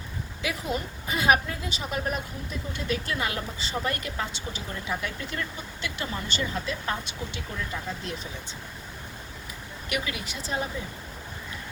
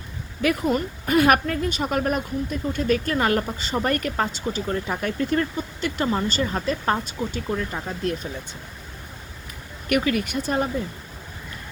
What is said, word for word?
দেখুন, আপনি একদিন সকালবেলা ঘুম থেকে উঠে দেখলেন আল্লাহ পাক সবাইকে পাঁচ কোটি করে টাকায় পৃথিবীর প্রত্যেকটা মানুষের হাতে পাঁচ কোটি করে টাকা দিয়ে ফেলেছে। কেউ কি রিক্সা চালাবে?